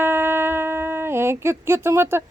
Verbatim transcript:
Cute-cute mo to.